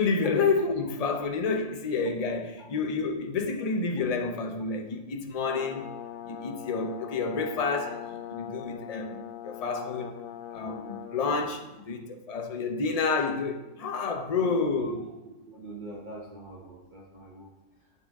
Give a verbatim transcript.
live your life with fast food. You know, see, a guy, you you basically live your life on fast food. Like you eat morning, you eat your okay your breakfast, you, you do it um your fast food. Um, lunch, you do it your fast food. Your dinner, you do it. Ah, bro. No, no, that's not how it works. That's not how it works.